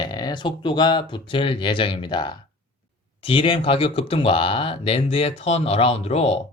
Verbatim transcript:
속도가 붙을 예정입니다. 디램 가격 급등과 낸드의 턴어라운드로